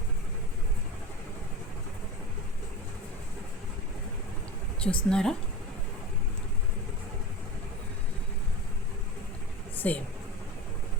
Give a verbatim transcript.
చూస్తున్నారా? సేమ్